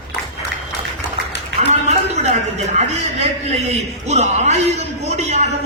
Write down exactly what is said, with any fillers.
ஆனால் மறந்து விடாதீர்கள், அதே வேப்பிலையை ஒரு ஆயிரம் கோடியாக